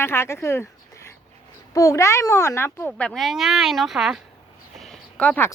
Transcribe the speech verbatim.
นะคะก็คือปลูกได้หมดนะปลูกแบบง่ายๆเนาะค่ะก็ผัก